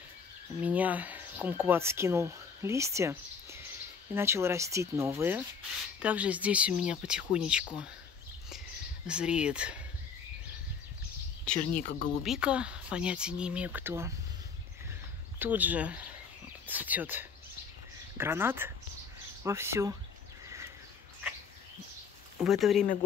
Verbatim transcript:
У меня кумкват скинул листья и начал растить новые. Также здесь у меня потихонечку зреет черника-голубика. Понятия не имею, кто. Тут же цветет гранат вовсю. В это время года